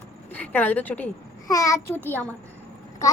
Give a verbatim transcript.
কেন আজ তো ছুটি? হ্যাঁ আজ ছুটি আমার।